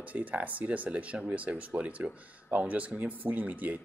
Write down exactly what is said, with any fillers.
تاثیر سلکشن روی سرویس کوالیتی رو و اونجاست که میگیم فولی میدییت